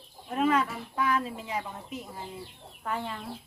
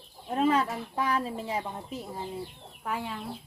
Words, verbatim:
แล้วนั่งนานอันป้าเนี่ยไม่ใหญ่บางปีงานนี่ปลายัง